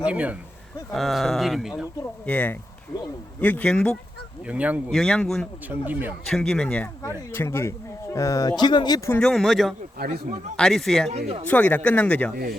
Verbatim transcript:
이면 청길입니다. 예. 여기 경북 영양군 영양군 청기면 청기면 예. 예. 청길이. 어, 지금 이 품종은 뭐죠? 아리수입니다. 아리수야. 예. 수확이 다 끝난 거죠? 예.